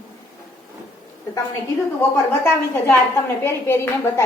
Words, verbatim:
તો તમને કીધું તું બપોર બતાવી છે, આજ તમને પેરી પેરીને બતાવી.